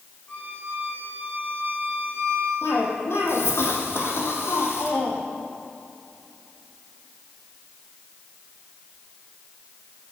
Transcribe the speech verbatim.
(no speech)